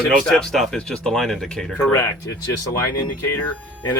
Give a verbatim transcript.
tip no stop. tip stop is just the line indicator. Correct. Correct. It's just a line indicator. And